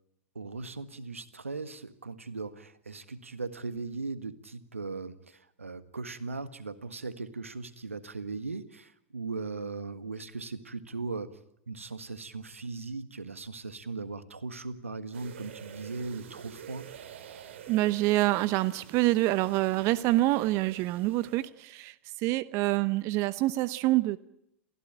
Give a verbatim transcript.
Au ressenti du stress quand tu dors, est-ce que tu vas te réveiller de type, heu heu, cauchemar? Tu vas penser à quelque chose qui va te réveiller? Ou, heu, ou est-ce que c'est plutôt, heu, une sensation physique, la sensation d'avoir trop chaud par exemple comme tu le disais ou trop froid? Bah, j'ai, heu, j'ai un petit peu des deux. Alors, heu, récemment, il y a j'ai eu un nouveau truc, c'est, hem, j'ai la sensation de